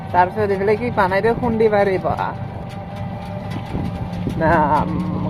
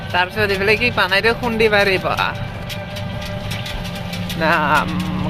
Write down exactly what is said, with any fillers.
তাৰপিছত এইফালে কি পানাইটো খুন্দি পাৰিব না